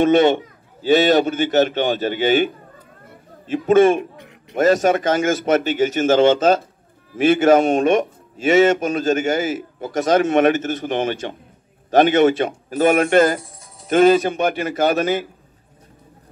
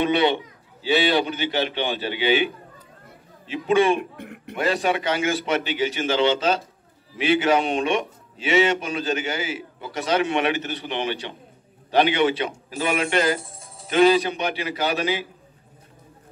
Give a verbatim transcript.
లో ఏ అభివృద్ధి కార్యక్రమాలు జరిగాయి, ఇప్పుడు వైఎస్ఆర్ కాంగ్రెస్ పార్టీ గెలిచిన తర్వాత మీ గ్రామంలో ఏ ఏ పనులు జరిగాయి ఒక్కసారి మిమ్మల్ని అడిగి తెలుసుకుందామని వచ్చాం. దానికే వచ్చాం. ఎందువల్లంటే తెలుగుదేశం పార్టీని కాదని